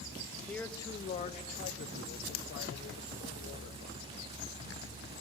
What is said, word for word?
Here, two large tiger beetles are fighting for water.